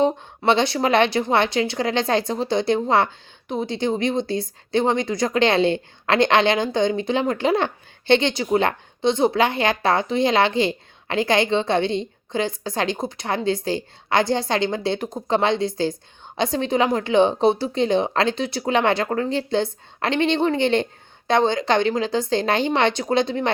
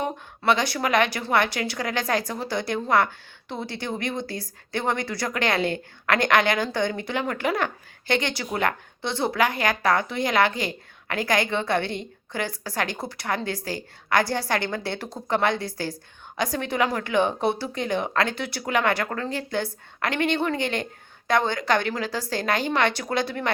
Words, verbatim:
मगाशी मला जेव्हा चेंज करायला जायचं होतं तेव्हा तू तिथे उभी होतीस, तेव्हा मी तुझ्याकडे आले आणि आल्यानंतर मी तुला म्हटलं ना, हे घे चिकूला, तो झोपला आहे आत्ता, तू ह्याला घे. आणि काय ग कावेरी, खरंच साडी खूप छान दिसते, आज ह्या साडीमध्ये तू खूप कमाल दिसतेस असं मी तुला म्हटलं, कौतुक केलं आणि तू चिकूला माझ्याकडून घेतलंस आणि मी निघून गेले. त्यावर कावेरी म्हणत असते, नाही मा चिकूला तुम्ही